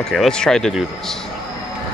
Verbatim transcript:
Okay, let's try to do this.